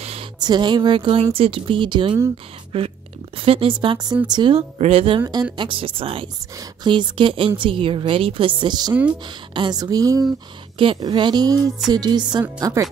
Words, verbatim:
Today we're going to be doing Fitness Boxing two, rhythm and exercise. Please get into your ready position as we get ready to do some uppercuts.